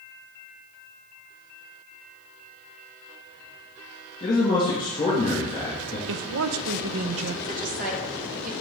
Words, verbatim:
It is a most extraordinary fact that just watch Indian jokes. Just like